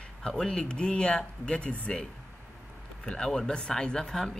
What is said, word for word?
هقول لك دي جت ازاي. في الاول بس عايز افهم